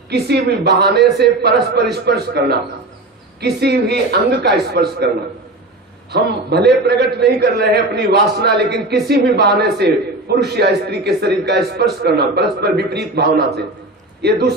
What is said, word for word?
किसी भी बहाने से परस्पर स्पर्श करना, किसी भी अंग का स्पर्श करना, हम भले प्रकट नहीं कर रहे हैं अपनी वासना, लेकिन किसी भी बहाने से पुरुष या स्त्री के शरीर का स्पर्श करना परस्पर विपरीत भावना से, ये दूसरा